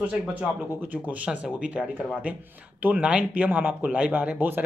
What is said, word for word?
सोचा कि बच्चों आप लोगों को जो क्वेश्चन है वो भी तैयारी करवा दें। तो नाइन पी एम हम आपको लाइव आ रहे हैं। बहुत सारे